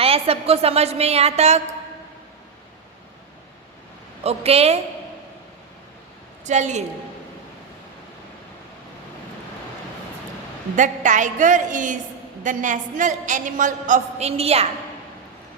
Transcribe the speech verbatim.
आया सबको समझ में यहाँ तक? ओके, चलिए। The tiger is the national animal of India.